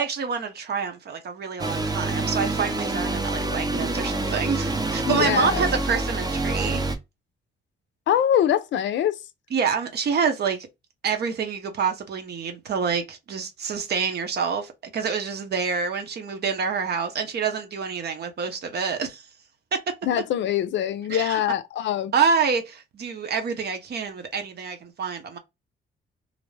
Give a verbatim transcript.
I actually wanted to try them for like a really long time, so I finally found them at like Wegmans or something. But my yeah. mom has a persimmon tree. Oh, that's nice. Yeah, um, she has like everything you could possibly need to like just sustain yourself, because it was just there when she moved into her house, and she doesn't do anything with most of it. That's amazing. Yeah. Um, I do everything I can with anything I can find. I'm